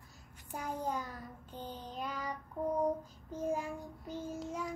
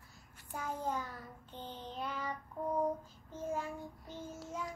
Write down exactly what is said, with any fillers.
Sayang kiraku bilang-bilang